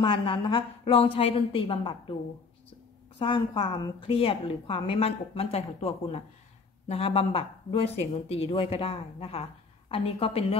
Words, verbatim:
ประมาณนั้นนะคะลองใช้ดนตรีบำบัดดูสร้างความเครียดหรือความไม่มั่นอกมั่นใจของตัวคุณนะนะคะบำบัดด้วยเสียงดนตรีด้วยก็ได้นะคะอันนี้ก็เป็นเรื่อง